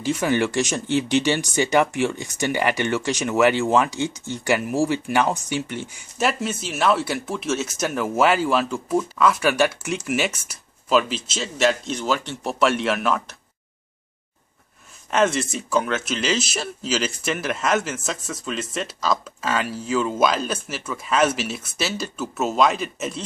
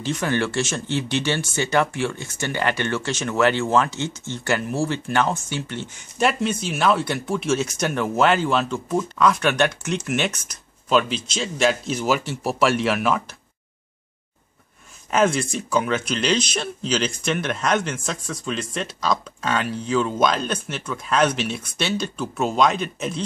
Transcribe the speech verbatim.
different location. If didn't set up your extender at a location where you want it, you can move it now simply. That means you now you can put your extender where you want to put. After that, click next for be check that is working properly or not. As you see, congratulations, your extender has been successfully set up and your wireless network has been extended to provide additional